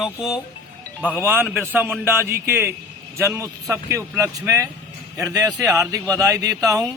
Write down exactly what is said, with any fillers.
को भगवान बिरसा मुंडा जी के जन्म उत्सव के उपलक्ष्य में हृदय से हार्दिक बधाई देता हूं।